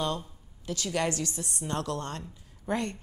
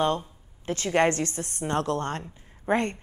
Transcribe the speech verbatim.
that you guys used to snuggle on, right?